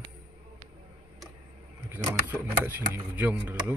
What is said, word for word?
Kita masuk kat sini, hujung dulu.